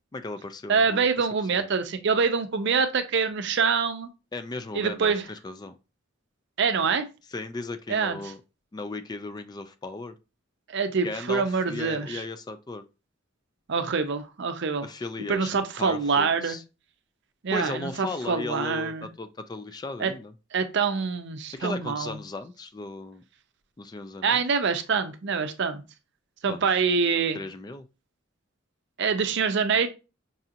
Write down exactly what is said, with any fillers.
Como é que ele apareceu? Uh, veio de um cometa, assim. Ele veio de um cometa, caiu no chão. É mesmo, e depois... tens razão. É, não é? Sim, diz aqui é. no, na wiki do Rings of Power. É tipo, Gandalf, por amor de Deus. E é esse ator. Horrível, horrível. Depois não sabe falar. Yeah, pois, ele não, não fala falar. E ele está todo, tá todo lixado é, ainda. É tão... Aquilo é quantos anos antes do, do Senhor dos Anéis? Ah, ainda é bastante, ainda é bastante. São para aí... três mil? É dos Senhores dos Anéis.